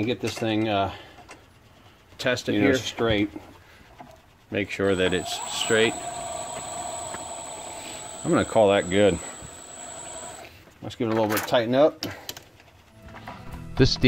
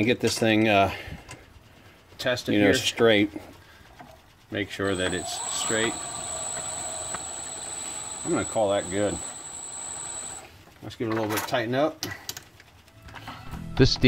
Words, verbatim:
Get this thing uh, tested, you know, here. straight. Make sure that it's straight. I'm gonna call that good. Let's give it a little bit of tighten up. This